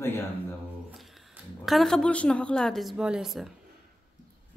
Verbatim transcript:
Qanaqa bo'lishini xohlardingiz bolasi?